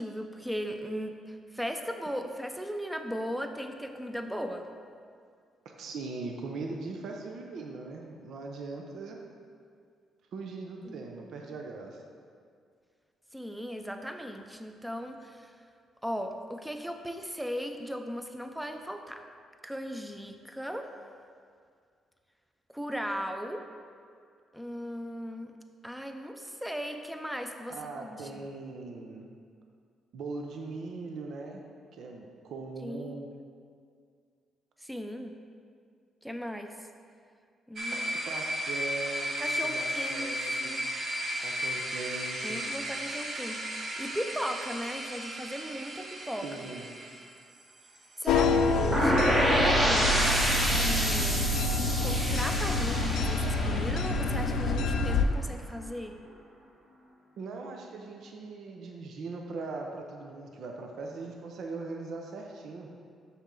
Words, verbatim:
viu? Porque hum, festa boa, festa junina boa tem que ter comida boa. Sim, comida de festa junina, né? Não adianta fugir do tema, perde a graça. Sim, exatamente. Então, ó, o que que eu pensei de algumas que não podem faltar? Canjica, curau, hum, ai, não sei, o que mais que você Ah, curte? tem bolo de milho, né? Que é comum. Sim, sim, o que mais? Hum, Pastel, cachorro quente. cachorro Muito quente. gostar de cachorro quente. E pipoca, né? Pode fazer muita pipoca. Sim. Será que você comprar farinha pra fazer essas comidas ou você acha que a gente mesmo consegue fazer? Não, acho que a gente dividindo para para todo mundo que vai para festa, a gente consegue organizar certinho.